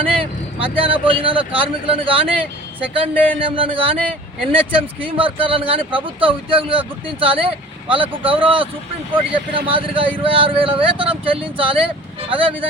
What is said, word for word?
కానీ మధ్యాహ్న భోజనాల కార్మికులను కానీ సెకండ్ ఏఎన్ఎంలను కానీ ఎన్హెచ్ఎం స్కీమ్ వర్కర్లను కానీ ప్రభుత్వ ఉద్యోగులుగా గుర్తించాలి. వాళ్ళకు గౌరవ సుప్రీంకోర్టు చెప్పిన మాదిరిగా ఇరవై ఆరు వేల వేతనం చెల్లించాలి. అదేవిధంగా